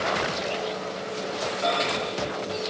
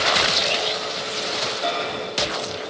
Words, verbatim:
(no speech)